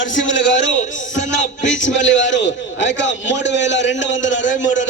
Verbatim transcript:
నరసింహులు గారు సన్న బీచ్ మల్లి వారు ఆ యొక్క మూడు వేల రెండు వందల అరవై మూడు